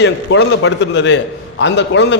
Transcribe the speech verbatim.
என் குழந்தை படுத்திருந்தது, அந்த குழந்தை